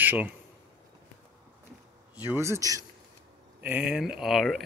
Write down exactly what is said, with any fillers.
usage and our